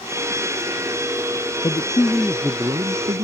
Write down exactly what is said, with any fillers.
Had the Kiwi of the globe